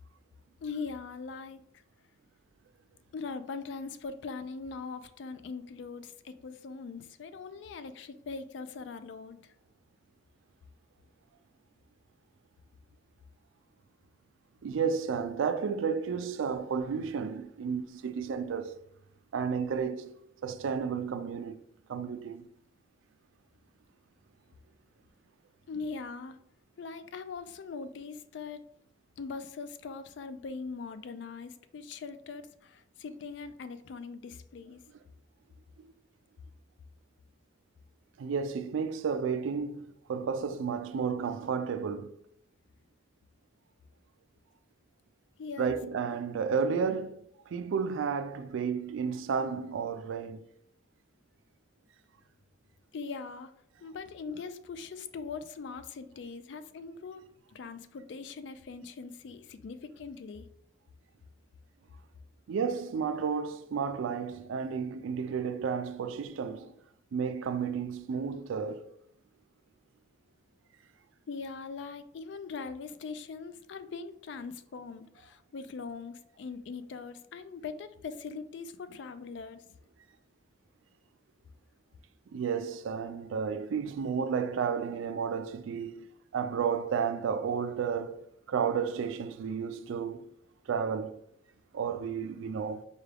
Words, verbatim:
Yeah, like urban transport planning now often includes eco zones where only electric vehicles are allowed. Yes, uh, that will reduce uh, pollution in city centers and encourage sustainable communi- commuting. Yeah, like I've also noticed that bus stops are being modernized with shelters, seating, and electronic displays. Yes, it makes uh, waiting for buses much more comfortable, right? Yes, And uh, earlier, people had to wait in sun or rain. yeah, but India's pushes towards smart cities has improved transportation efficiency significantly. Yes, smart roads, smart lights, and in- integrated transport systems make commuting smoother. Yeah, like even railway stations are being transformed with longs, in eaters, and better facilities for travelers. Yes, and uh, it feels more like traveling in a modern city abroad than the older crowded stations we used to travel or we, we know.